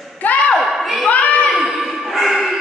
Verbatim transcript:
Go! Run!